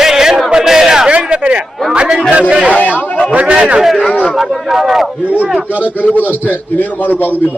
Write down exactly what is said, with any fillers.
ನೀವು ಧಿಕ್ಕಾರ ಕರೀಬಹುದು ಅಷ್ಟೇ, ಇನ್ನೇನು ಮಾಡೋಕ್ಕಾಗುದಿಲ್ಲ.